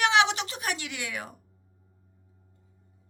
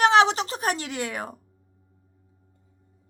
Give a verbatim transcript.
현명하고 똑똑한 일이에요.